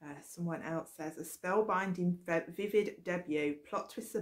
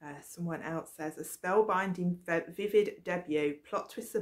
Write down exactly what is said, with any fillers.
Uh, someone else says, a spellbinding, vivid debut, plot twists